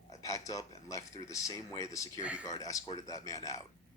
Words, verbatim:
I packed up and left through the same way the security guard escorted that man out.